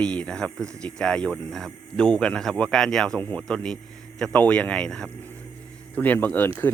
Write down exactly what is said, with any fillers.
ปีนะครับพฤศจิกายนนะครับดูกันนะครับว่าก้านยาวทรงหัวต้นนี้จะโตยังไงนะครับทุเรียนบังเอิญขึ้น